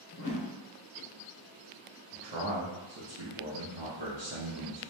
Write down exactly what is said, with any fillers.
Try, said Sweetwater, not very sane.